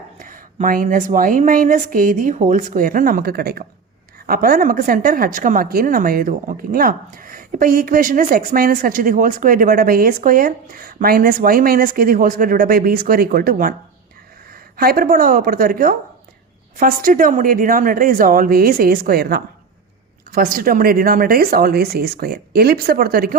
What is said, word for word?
Minus Y minus K the whole ஸ்கொயர்னு நமக்கு கிடைக்கும். அப்போ தான் நமக்கு சென்டர் ஹச் கமா கேன்னு நம்ம எழுதுவோம். ஓகேங்களா? இப்போ equation is X minus H the whole square divide by A square minus Y minus K the whole square divide by B square equal to one. ஹைப்பர்போலாவை பொறுத்த வரைக்கும் first டேர்முடைய denominator is always A square தான். First டேர்முடைய denominator is always A square. எலிப்ஸை பொறுத்த வரைக்கும்